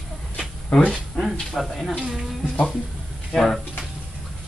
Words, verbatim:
Really? Mm, bata na. Mm. Coffee? Yeah. Or